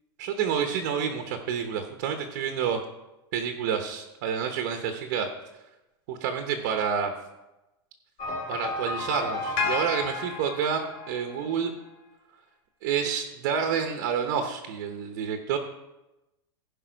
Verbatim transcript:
Yo tengo que decir, no vi muchas películas. Justamente estoy viendo películas a la noche con esta chica, justamente para, para actualizarnos. Y ahora que me fijo acá en Google, es Darren Aronofsky, el director.